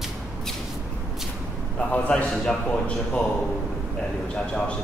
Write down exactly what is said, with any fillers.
然后在新加坡之后，呃，刘家教是